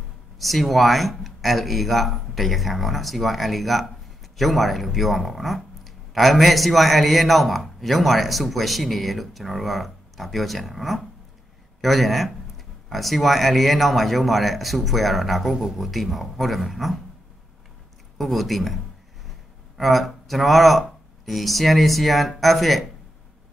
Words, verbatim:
C Y L A ကတရားခံပေါ့နော် C Y L A ကရုပ်မာတယ်လို့ပြောရမှာပေါ့နော်ဒါပေမဲ့ C Y L A ရဲ့နောက်မှာရုပ်မာတဲ့အစုဖွဲ့ရှိနေတယ်လို့ကျွန်တော်တို့ကဒါပြောချင်တယ်ပေါ့နော်ပြောချင်တယ် C Y L A ရဲ့နောက်မှာရုပ်မာတဲ့အစုဖွဲ့ကတော့ဒါကိုကိုကိုသိမှာဟုတ်တယ်မလားနော်ကိုကိုသိမယ်အဲ့တော့ကျွန်တော်ကတော့ဒီ C N A C N F ရဲ့